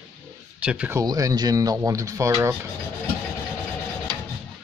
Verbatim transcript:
Typical engine not wanting to fire up.